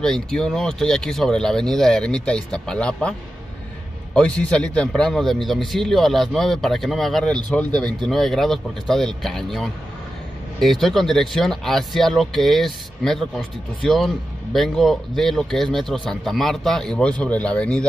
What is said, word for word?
veintiuno, estoy aquí sobre la avenida Ermita, Iztapalapa. Hoy sí salí temprano de mi domicilio a las nueve para que no me agarre el sol de veintinueve grados porque está del cañón. Estoy con dirección hacia lo que es Metro Constitución, vengo de lo que es Metro Santa Marta y voy sobre la avenida